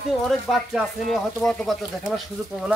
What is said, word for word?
অনেক বাচ্চা আছে, হয়তো অত বাচ্চা দেখানোর সুযোগ পাবো না।